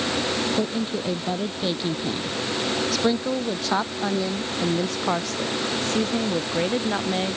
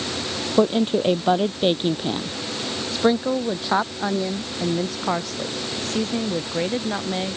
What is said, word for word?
Put into a buttered baking pan. Sprinkle with chopped onion and minced parsley. Season with grated nutmeg,